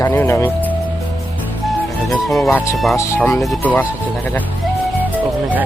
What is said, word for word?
জানিও না আমি। দেখা যাক কোনো বাস বাস সামনে দুটো বাস আছে, দেখা যাক ওখানে যাই।